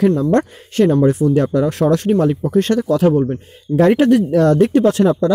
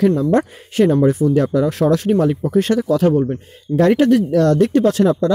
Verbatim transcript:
পক্ষের নাম্বার, সেই নাম্বারে ফোন দিয়ে আপনারা সরাসরি মালিক পক্ষের সাথে কথা বলবেন। গাড়িটা দেখতে পাচ্ছেন আপনারা